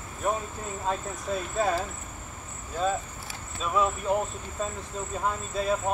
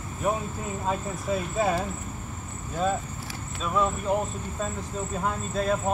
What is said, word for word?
The only thing I can say then, yeah, there will be also defenders still behind me. They have